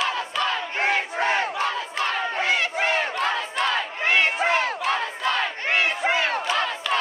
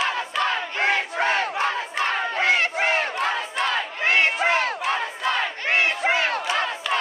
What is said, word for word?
Palestine, be true! Palestine, be true! Palestine, be true! Palestine, be true!